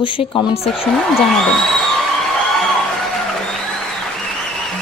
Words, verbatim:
অবশ্যই কমেন্ট সেকশনে জানাবেন।